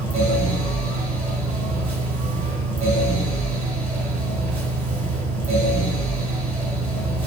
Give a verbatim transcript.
(no speech)